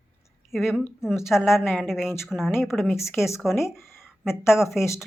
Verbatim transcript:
ఇవి చల్లారినాయండి, వేయించుకున్నాను. ఇప్పుడు మిక్సీకి వేసుకొని మెత్తగా పేస్ట్